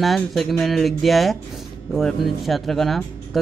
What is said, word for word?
जैसा कि मैंने लिख दिया है और अपने छात्र का नाम।